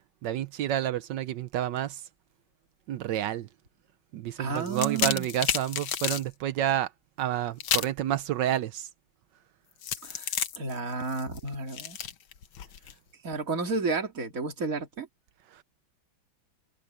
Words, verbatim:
Da Vinci era la persona que pintaba más real. Vincent ah. Van Gogh y Pablo Picasso ambos fueron después ya a corrientes más surreales. Claro. Claro, ¿conoces de arte? ¿Te gusta el arte?